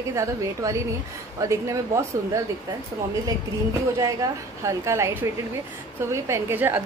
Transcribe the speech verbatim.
कि ज़्यादा वेट वाली नहीं है और दिखने में बहुत सुंदर दिखता है। सो मम्मी लाइक ग्रीन भी हो जाएगा, हल्का लाइट वेटेड भी, सो वही पहन के जाए।